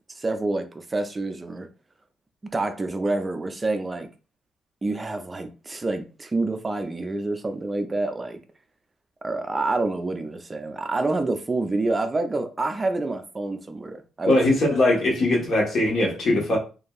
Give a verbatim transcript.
several like professors or doctors or whatever were saying like you have like t- like two to five years or something like that. Like, or I don't know what he was saying. I don't have the full video. I've like a, I have it in my phone somewhere. I Well, was, he said like if you get the vaccine, you have two to five